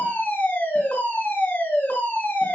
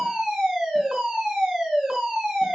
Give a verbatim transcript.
(no speech)